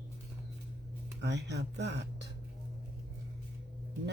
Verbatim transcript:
I have that.